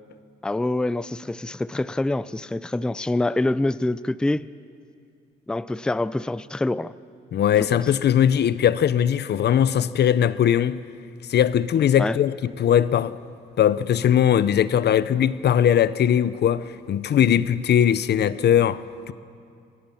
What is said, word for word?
Ah ouais, ouais, non, ce serait, ce serait très très bien. Ce serait très bien. Si on a Elon Musk de notre côté, là, on peut faire, on peut faire du très lourd, là, Ouais, je c'est un peu ce pense. que je me dis. Et puis après, je me dis, il faut vraiment s'inspirer de Napoléon. C'est-à-dire que tous les Ouais, acteurs qui pourraient, par, pas- potentiellement euh, des acteurs de la République, parler à la télé ou quoi, donc tous les députés, les sénateurs,